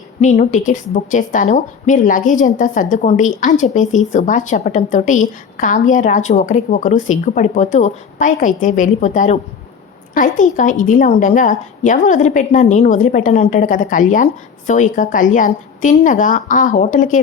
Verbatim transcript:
నేను tickets book చేస్తాను, మీరు లగేజ్ అంతా సర్దుకోండి అని చెప్పేసి సుభాష్ చెప్పడంతో కావ్య రాజు ఒకరికి ఒకరు సిగ్గుపడిపోతూ పైకైతే వెళ్ళిపోతారు. అయితే ఇక ఇదిలా ఉండగా ఎవరు వదిలిపెట్టినా నేను వదిలిపెట్టను అంటాడు కదా కళ్యాణ్. సో ఇక కళ్యాణ్ తిన్నగా ఆ హోటల్కే